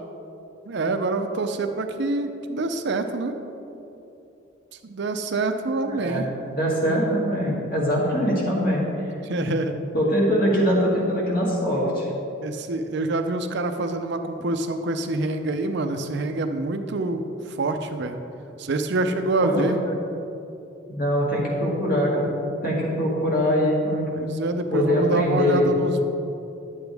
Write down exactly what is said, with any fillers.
É, agora eu vou torcer para que, que dê certo, né? Se der certo, É, amém. der certo, amém. Exatamente, amém. Tô tentando aqui, dar- tô tentando aqui na sorte. Esse, eu já vi os caras fazendo uma composição com esse rengue aí, mano. Esse rengue é muito forte, velho. Não sei se tu já chegou a ver. Não, tem que procurar, cara. Tem que procurar aí para Pois é, depois poder vamos dar uma olhada nos, aprender.